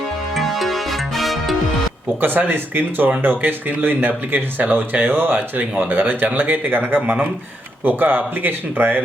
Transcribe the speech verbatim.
ఒక్కసారి ఈ స్క్రీన్ చూడండి. ఒకే స్క్రీన్లో ఇన్ని అప్లికేషన్స్ ఎలా వచ్చాయో ఆశ్చర్యంగా ఉంది కదా. జనరల్గా అయితే కనుక మనం ఒక అప్లికేషన్ ట్రయల్